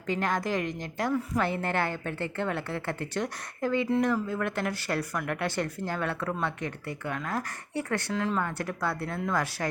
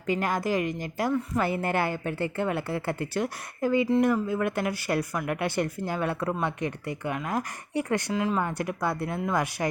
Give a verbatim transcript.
പിന്നെ അത് കഴിഞ്ഞിട്ട് വൈകുന്നേരം ആയപ്പോഴത്തേക്ക് വിളക്കൊക്കെ കത്തിച്ചു. വീടിന് ഇവിടെ തന്നെ ഒരു ഷെൽഫുണ്ട് കേട്ടോ. ആ ഷെൽഫ് ഞാൻ വിളക്ക് റൂമാക്കി എടുത്തേക്കാണ്. ഈ കൃഷ്ണൻ വാങ്ങിച്ചിട്ട് പതിനൊന്ന് വർഷമായി